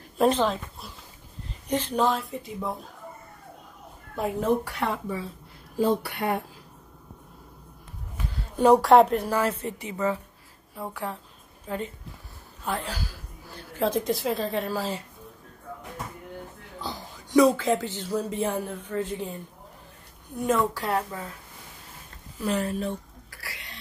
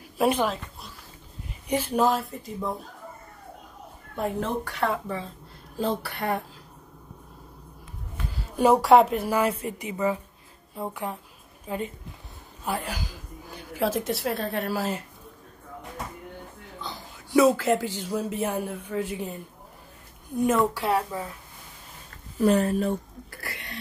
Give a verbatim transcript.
And it's like, it's nine fifty, bro. Like, no cap, bro. No cap. No cap is nine fifty, bro. No cap. Ready? Alright, yeah. Y'all take this fake I got in my hand. No cap, it just went behind the fridge again. No cap, bro. Man, no cap.